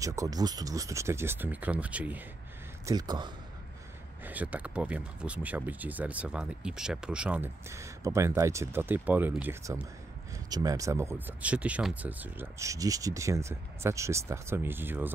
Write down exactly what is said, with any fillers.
około dwieście do dwustu czterdziestu mikronów, czyli tylko, że tak powiem, wóz musiał być gdzieś zarysowany i przepruszony. Bo pamiętajcie, do tej pory ludzie chcą, czy mają samochód za trzy tysiące, za trzydzieści tysięcy, za trzysta, chcą jeździć wozem.